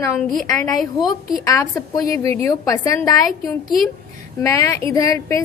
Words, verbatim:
बनाऊंगी and I hope कि आप सबको ये वीडियो पसंद आए, क्योंकि मैं इधर पे